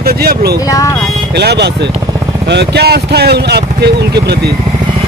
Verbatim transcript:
तो जी आप लोग इलाहाबाद इलाहाबाद से आ, क्या आस्था है उन, आपके उनके प्रति?